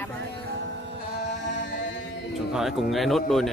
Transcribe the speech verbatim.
Chúng ta hãy cùng nghe nốt đôi này.